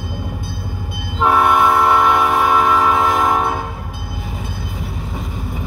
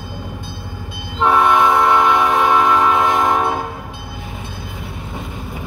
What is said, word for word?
(no speech)